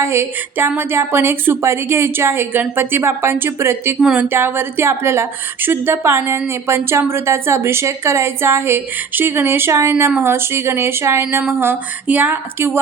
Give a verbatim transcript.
आहे. त्यामध्ये आपण एक सुपारी घ्यायची आहे गणपती बाप्पांचे प्रतीक म्हणून. त्यावरती आपल्याला शुद्ध पाण्याने पंचामृताचा अभिषेक करायचा आहे. श्री गणेशाय नमः, श्री गणेशाय नमः या किंवा